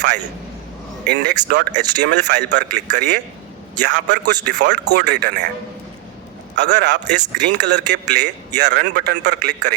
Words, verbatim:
File index dot H T M L file पर click करिए। यहाँ पर कुछ डिफ़ॉल्ट कोड रिटर्न है। अगर आप इस ग्रीन कलर के प्ले या रन बटन पर क्लिक करें